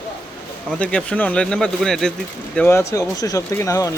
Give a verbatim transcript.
আমাদের ক্যাপশনে online number, দোকানের অ্যাড্রেস দেওয়া আছে। অবশ্যই সব থেকে না হয়